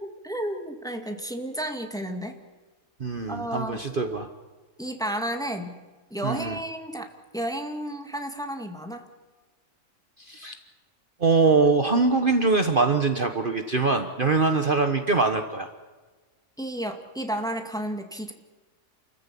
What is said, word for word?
아, 약간 긴장이 되는데. 음, 한번 어, 시도해봐. 이 나라는 음, 음. 여행자, 여행하는 사람이 많아? 어, 한국인 중에서 많은지는 잘 모르겠지만, 여행하는 사람이 꽤 많을 거야. 이, 여, 이 나라를 가는데 비자,